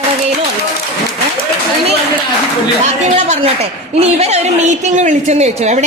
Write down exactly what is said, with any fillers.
പറഞ്ഞോട്ടെ. ഇനി ഇവരൊരു മീറ്റിംഗ് വിളിച്ചെന്ന് വെച്ചു. എവിടെ